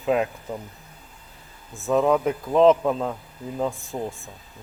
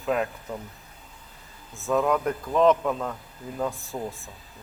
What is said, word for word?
ефектом заради клапана і насоса.